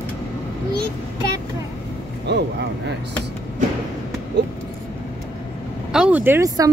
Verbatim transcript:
Eat pepper. Oh, wow, nice. Oh, oh there is some.